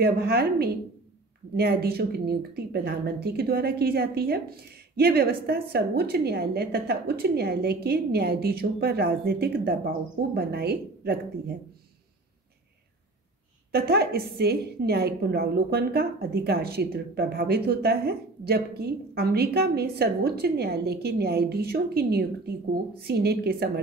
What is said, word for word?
व्यवहार में न्यायाधीशों की नियुक्ति प्रधानमंत्री के द्वारा की जाती है। यह व्यवस्था सर्वोच्च न्यायालय तथा उच्च न्यायालय के न्यायाधीशों पर राजनीतिक दबाव को बनाए रखती है तथा इससे न्यायिक पुनरावलोकन का अधिकार क्षेत्र प्रभावित होता है। जबकि अमेरिका में सर्वोच्च न्यायालय के न्यायाधीशों की नियुक्ति को सीनेट के समर्थन